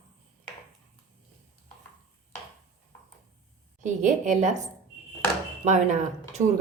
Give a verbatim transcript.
ಹೀಗೆ ಎಲ್ಲ ಮಾವಿನ ಚೂರು